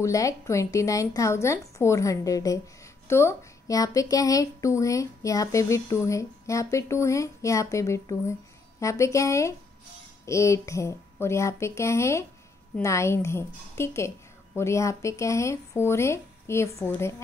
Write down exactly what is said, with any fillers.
To lakh twenty nine thousand four hundred है। तो यहाँ पे क्या है, टू है, यहाँ पे भी टू है, यहाँ पे टू है, यहाँ पे भी टू है, यहाँ पे क्या है, एट है, और यहाँ पे क्या है, नाइन है, ठीक है, और यहाँ पे क्या है, फोर है, ये फोर है।